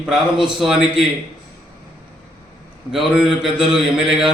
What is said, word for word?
ప్రారంభోత్సవానికి గౌరవనీయులు పెద్దలు ఎమ్మెల్యే గారు